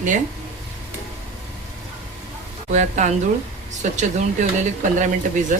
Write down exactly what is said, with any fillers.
पोह्यात तांदूळ स्वच्छ धुवून ठेवलेले पंधरा मिनिटं भिजत,